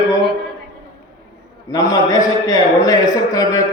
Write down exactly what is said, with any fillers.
ನಮ್ಮ ದೇಶಕ್ಕೆ ಒಳ್ಳೆಯ ಹೆಸರು ತರಬೇಕು.